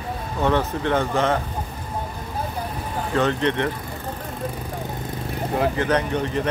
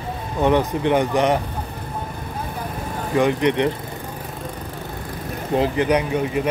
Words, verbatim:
Orası biraz daha gölgedir. Gölgeden gölgeden